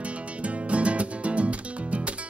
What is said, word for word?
(no speech)